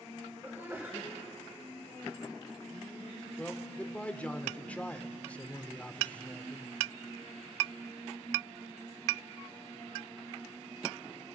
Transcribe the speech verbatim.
Well, goodbye, Jonathan. Try it, said one of the opposite captains.